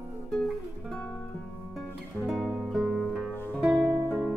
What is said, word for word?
(no speech)